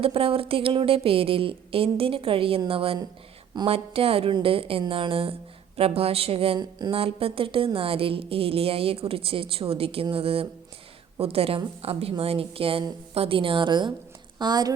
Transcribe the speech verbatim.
പ്രവൃത്തികളുടെ പേരിൽ എന്തിന് കഴിയുന്നവൻ മറ്റാരുണ്ട് എന്നാണ് പ്രഭാഷകൻ നാൽപ്പത്തെട്ട് നാലിൽ ഏലിയായെക്കുറിച്ച് ചോദിക്കുന്നത്. ഉത്തരം അഭിമാനിക്കാൻ. പതിനാറ്. ആരുടെ